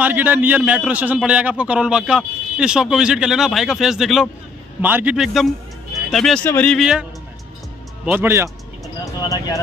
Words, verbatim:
Market है, near metro station पड़ जाएगा आपको करोल बाग का। इस शॉप को विजिट कर लेना, भाई का फेस देख लो, मार्केट भी एकदम तबीयत से भरी हुई है, बहुत बढ़िया।